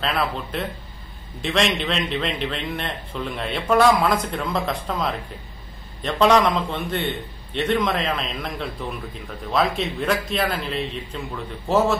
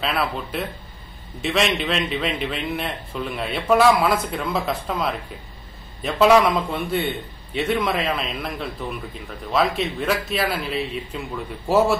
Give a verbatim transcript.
பேனா போட்டு divine divine divine டிவைன்னு சொல்லுங்க. எப்பெல்லாம் மனசுக்கு ரொம்ப கஷ்டமா இருக்கு, எப்பெல்லாம் நமக்கு வந்து எதிர்மறையான எண்ணங்கள் தோன்றுகின்றது, வாழ்க்கையில் விரக்தியான நிலையில் இருக்கும் பொழுது, கோப